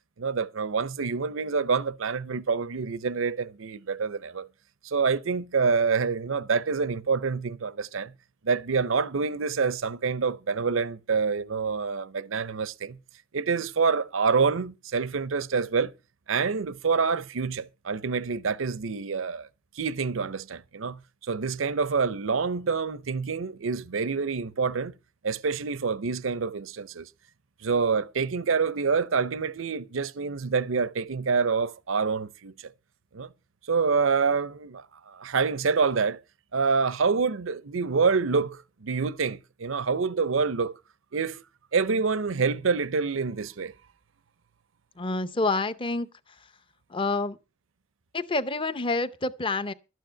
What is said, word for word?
You know, that once the human beings are gone, the planet will probably regenerate and be better than ever. So I think, uh, you know, that is an important thing to understand, that we are not doing this as some kind of benevolent, uh, you know, uh, magnanimous thing. It is for our own self-interest as well, and for our future. Ultimately, that is the uh, key thing to understand, you know. So this kind of a long-term thinking is very, very important, especially for these kind of instances. So, uh, taking care of the earth, ultimately it just means that we are taking care of our own future. You know. So, um having said all that, uh, how would the world look? Do you think? You know, how would the world look if everyone helped a little in this way? Uh, so I think um, if everyone helped the planet,